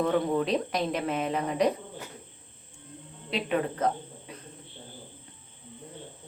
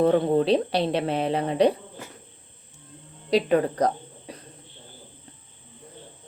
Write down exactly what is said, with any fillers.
ചോറും കൂടിയും അതിൻ്റെ മേലെ അങ്ങോട്ട് ഇട്ട് കൊടുക്കുക.